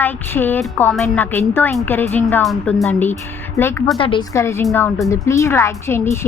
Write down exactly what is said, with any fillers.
Like share comment నాకు ఎంతో ఎంకరేజింగ్గా ఉంటుందండి, లేకపోతే డిస్కరేజింగ్గా ఉంటుంది. ప్లీజ్ లైక్ చేయండి.